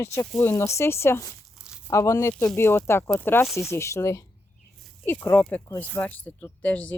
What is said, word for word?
Чаклуй, носися, а вони тобі отак от раз і зійшли. І кропик, ось бачите, тут теж зійшли.